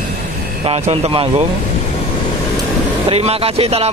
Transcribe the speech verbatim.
langsung Temanggung. Terima kasih telah